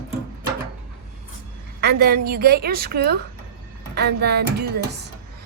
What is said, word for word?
And then you get your screw and then do this.